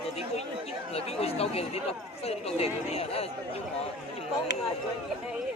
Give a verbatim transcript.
Jadi ko lagi ko ikaw kaya dito. Sa dito dito niya na yung yung